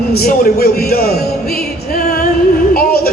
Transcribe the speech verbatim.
soon it will be done. All the